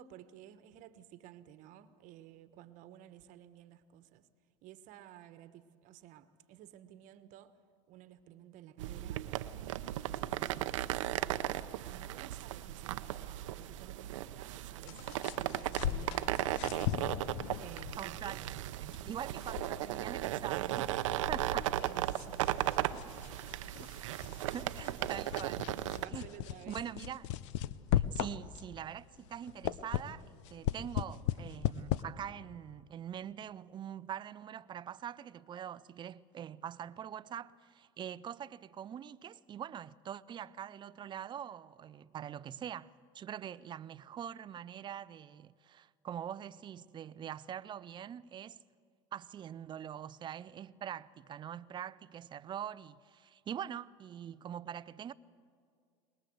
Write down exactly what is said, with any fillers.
porque es, es gratificante, ¿no? Eh, cuando a uno le salen bien las cosas. Y esa gratif- o sea, ese sentimiento uno lo experimenta en la carrera. Igual que cuando lo tenían empezado. Tal cual. Bueno, mira, sí, sí, la verdad que si estás interesada, este, tengo eh, acá en, en mente un, un par de números para pasarte que te puedo, si querés, eh, pasar por WhatsApp, eh, cosa que te comuniques y bueno, estoy acá del otro lado eh, para lo que sea. Yo creo que la mejor manera de, como vos decís, de, de hacerlo bien es haciéndolo, o sea, es, es práctica, ¿no? Es práctica, es error y, y bueno, y como para que tengas